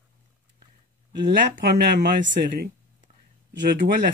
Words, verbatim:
La première maille serrée, je dois la